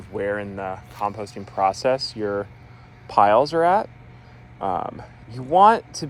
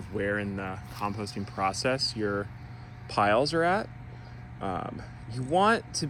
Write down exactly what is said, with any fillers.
where in the composting process your piles are at. Um, you want to